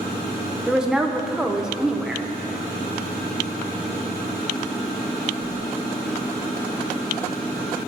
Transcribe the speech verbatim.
There was no repose anywhere.